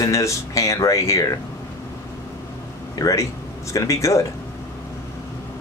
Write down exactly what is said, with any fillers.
in this hand right here. You ready? It's going to be good.